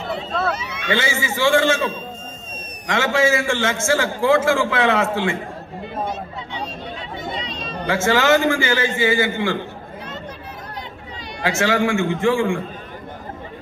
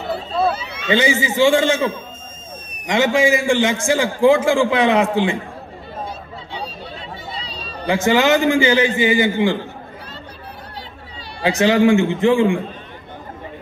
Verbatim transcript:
LIC సోదరులకు నలభై రెండు లక్షల కోట్ల రూపాయల ఆస్తున్నాయి. లక్షలాది మంది ఎల్ఐసి ఏజెంట్లు ఉన్నారు, లక్షలాది మంది ఉద్యోగులు ఉన్నారు.